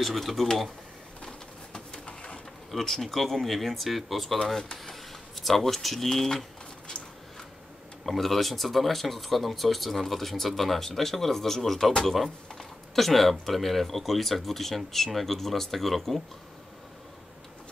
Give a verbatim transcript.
żeby to było rocznikowo mniej więcej poskładane w całość, czyli mamy dwa tysiące dwanaście, to odkładam coś, co jest na dwa tysiące dwanaście. Tak się akurat zdarzyło, że ta obudowa też miała premierę w okolicach dwa tysiące dwunastego roku.